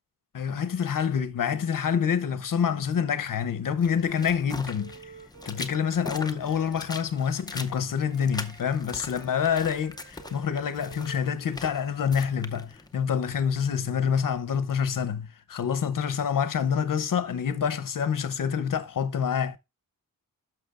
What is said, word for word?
ايوه، حته الحلب دي، مع حته الحلب ديت اللي خصوصا مع المسلسلات الناجحه، يعني ده ممكن جدا كان ناجح جدا. انت بتتكلم مثلا اول اول اربع خمس مواسم كانوا مكسرين الدنيا، فاهم؟ بس لما بقى بدا ايه، المخرج قال لك لا، في مشاهدات، في بتاع، لا نفضل نحلب بقى، نفضل نخلي المسلسل يستمر مثلا على مدار اتناشر سنه. خلصنا اتناشر سنه وما عادش عندنا قصه، نجيب بقى شخصيه من الشخصيات اللي بتاع، حط معاه.